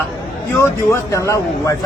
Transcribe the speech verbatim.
यो दिवस त्यांना उगवायचा